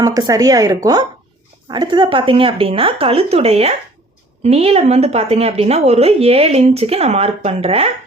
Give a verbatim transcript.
நமக்கு சரியாக இருக்கும். அடுத்ததாக பார்த்தீங்க அப்படின்னா கழுத்துடைய நீளம் வந்து பார்த்தீங்க அப்படின்னா ஒரு ஏழு இன்ச்சுக்கு நான் மார்க் பண்ணுறேன்.